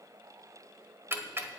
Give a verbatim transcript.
(no speech)